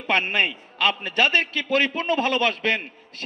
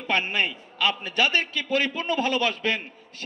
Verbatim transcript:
পান নাই। আপনি যাদেরকে পরিপূর্ণ ভালোবাসবেন